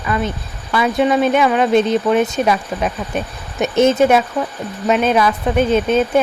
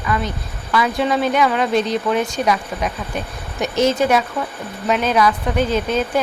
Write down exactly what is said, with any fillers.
আমি পাঁচজনা মিলে আমরা বেরিয়ে পড়েছি ডাক্তার দেখাতে। তো এই যে দেখো মানে রাস্তাতে যেতে যেতে